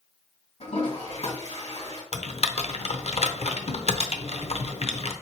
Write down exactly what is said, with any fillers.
(no speech)